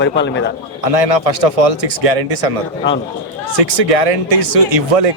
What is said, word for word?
పరిపాలన మీద. అన్న first of all six guarantees అన్నారు. అవును, సిక్స్ గ్యారంటీస్ ఇవ్వలేక